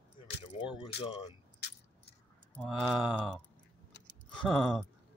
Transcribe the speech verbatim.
when the war was on. Wow. Huh.